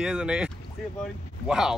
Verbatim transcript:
Isn't it? See it, buddy? Wow.